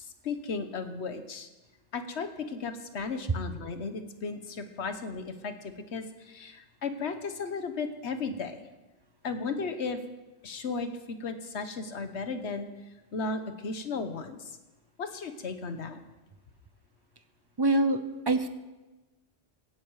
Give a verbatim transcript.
Speaking of which, I tried picking up Spanish online and it's been surprisingly effective because I practice a little bit every day. I wonder if short, frequent sessions are better than long, occasional ones. What's your take on that? Well, I